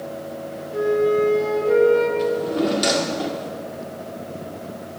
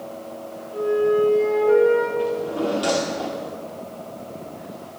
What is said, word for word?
(no speech)